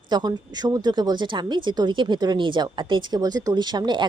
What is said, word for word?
তখন সমুদ্রকে বলছে ঠাম্মি যে তরিকে ভেতরে নিয়ে যাও, আর তেজকে বলছে তরির সামনে